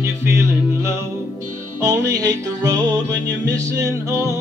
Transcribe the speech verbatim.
you're feeling low. Only hate the road when you're missing home.